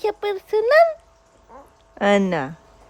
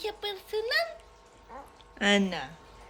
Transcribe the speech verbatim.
Siya personal? Ana.